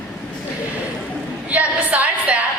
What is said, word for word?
Yet besides that,